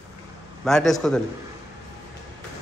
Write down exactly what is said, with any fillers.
Mat వేసుకో తల్లి.